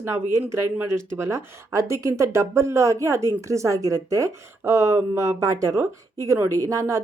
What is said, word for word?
ನಾವು ಏನು ಗ್ರೈಂಡ್ ಮಾಡಿರ್ತೀವಲ್ಲ ಅದಕ್ಕಿಂತ ಡಬಲ್ ಆಗಿ ಅದು ಇನ್ಕ್ರೀಸ್ ಆಗಿರುತ್ತೆ ಬ್ಯಾಟರು. ಈಗ ನೋಡಿ ನಾನು